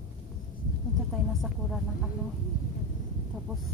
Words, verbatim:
Punta tayo na sakura ng ano. Tapos